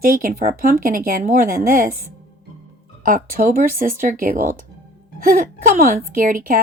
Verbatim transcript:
mistaken for a pumpkin again more than this." October's sister giggled. "Come on, Scaredy Cat.